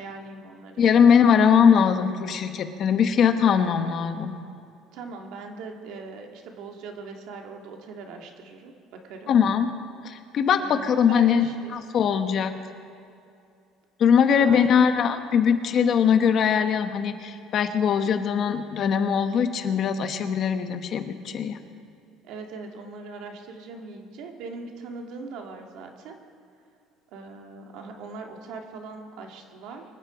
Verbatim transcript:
ayarlayayım onları. Yarın benim aramam lazım tur şirketlerini. Bir fiyat almam lazım. Tamam, ben de e, işte Bozcaada vesaire orada otel araştırırım, bakarım. Tamam. Bir bak bakalım hani nasıl olacak. Duruma göre beni ara. Bir bütçeyi de ona göre ayarlayalım. Hani belki Bozcaada'nın dönemi olduğu için biraz aşabilir bizim şey bütçeyi. Evet evet, onları araştıracağım iyice. Benim bir tanıdığım da var zaten. Ee, onlar otel falan açtılar.